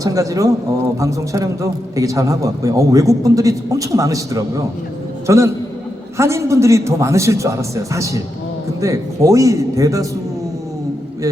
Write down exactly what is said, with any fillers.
마찬가지로 어, 방송 촬영도 되게 잘 하고 왔고요. 어, 외국 분들이 엄청 많으시더라고요. 저는 한인 분들이 더 많으실 줄 알았어요, 사실. 근데 거의 대다수